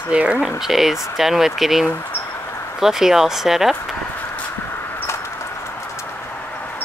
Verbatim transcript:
there, and Jay's done with getting Fluffy all set up.